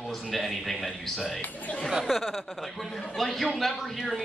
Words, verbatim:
Listen to anything that you say. Like, when, like you'll never hear me